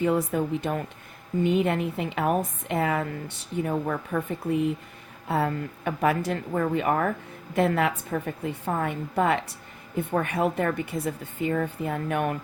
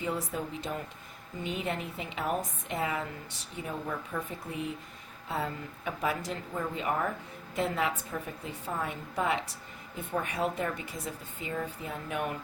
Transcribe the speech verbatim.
feel as though we don't need anything else, and, you know, we're perfectly um, abundant where we are, then that's perfectly fine. But if we're held there because of the fear of the unknown,